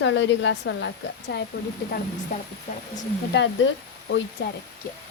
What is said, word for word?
ഉള്ള ഒരു ഗ്ലാസ് വെള്ളമാക്കുക, ചായപ്പൊടി ഇട്ട് തിളപ്പിച്ച് തിളപ്പിച്ച് തിളപ്പിച്ച് എന്നിട്ട് അത് ഒഴിച്ചരയ്ക്കുക.